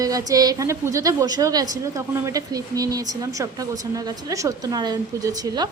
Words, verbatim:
হয়ে গেছে। এখানে পুজোতে বসেও গেছিলো, তখন আমি একটা ক্লিপ নিয়ে নিয়েছিলাম, সবটা গোছানো হয়ে গেছিলো, সত্যনারায়ণ পুজো ছিল।